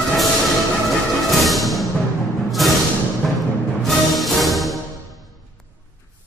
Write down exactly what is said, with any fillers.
(no speech)